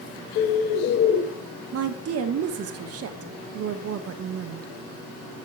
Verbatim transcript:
My dear Missus Touchette, Lord Warburton murmured.